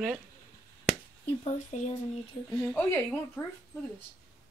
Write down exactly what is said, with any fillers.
It? You post videos on YouTube. Mm-hmm. Oh yeah, you want proof? Look at this.